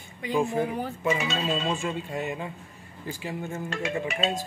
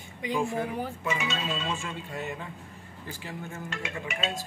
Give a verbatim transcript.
तो फिर पर हमने मोमोज जो भी खाए हैं ना, इसके अंदर हमने क्या कर रखा है,